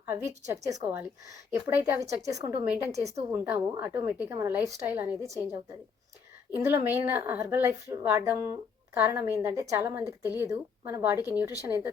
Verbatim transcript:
అవి చెక్ చేసుకోవాలి. ఎప్పుడైతే అవి చెక్ చేసుకుంటూ మెయింటైన్ చేస్తూ ఉంటామో ఆటోమేటిక్గా మన లైఫ్ స్టైల్ అనేది చేంజ్ అవుతుంది. ఇందులో మెయిన్ హెర్బల్ లైఫ్ వాడడం కారణం ఏంటంటే చాలామందికి తెలియదు మన బాడీకి న్యూట్రిషన్ ఎంత